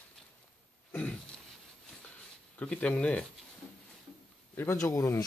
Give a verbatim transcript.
그렇기 때문에 일반적으로는